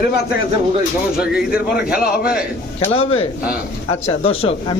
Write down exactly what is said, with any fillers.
বাচ্চা কাছে ফুটাই সমস্যা, ঈদের পরে খেলা হবে খেলা হবে আচ্ছা দর্শক আমি